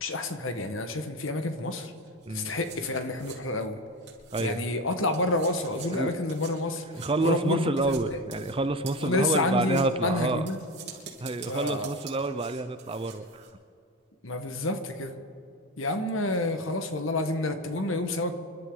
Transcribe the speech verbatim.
مش احسن حاجه. يعني انا شايف ان في اماكن في مصر تستحق فعلا ان احنا نروح الاول. أيوة. يعني اطلع بره مصر ازور الاماكن اللي بره مصر، يخلص مصر الاول، يعني يخلص مصر الاول بعدها اطلع. اه ايوه يخلص مصر الاول بعدها نطلع بره. ما بالظبط كده يا عم. خلاص والله العظيم نرتبوا لنا يوم سوا